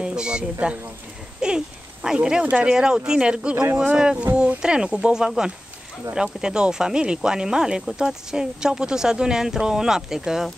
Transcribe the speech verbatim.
Și da. Ei, mai greu, dar erau tineri cu, cu trenul, cu bou-vagon. Da. Erau câte două familii, cu animale, cu toate ce, ce au putut să adune într-o noapte, că